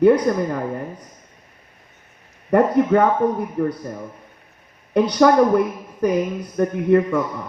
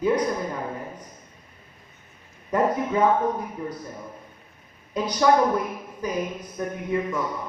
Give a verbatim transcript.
Dear seminarians, that you grapple with yourself and shun away things that you hear from